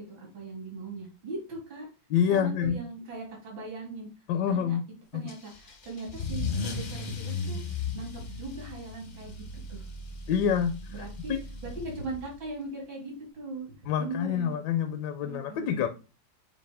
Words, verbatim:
Gitu, apa yang dimaunya, gitu, Kak. Iya, Sama tuh Kak. yang kayak Kakak bayangin, Heeh tanya heeh. itu ternyata ternyata si produser film tuh nangkep juga hayalan kayak gitu tuh. Iya, Berarti tapi berarti nggak cuman Kakak yang mikir kayak gitu tuh, Makanya bener. makanya, bener bener. Aku juga